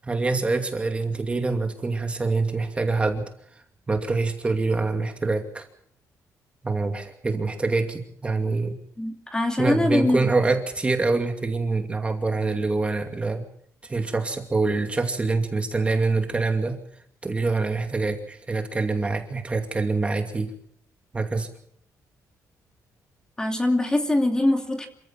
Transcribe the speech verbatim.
خليني أسألك سؤال، انت ليه لما تكوني حاسة ان انت محتاجة حد ما تروحيش تقولي له انا محتاجاك، انا محتاج محتاجاكي يعني؟ عشان احنا انا بنكون بن... اوقات كتير قوي محتاجين نعبر عن اللي جوانا، لا تقولي الشخص او الشخص اللي انت مستنية منه الكلام ده، تقولي له انا محتاجاك، محتاجة اتكلم معاك، محتاجة اتكلم معاكي، هكذا. عشان بحس ان دي المفروض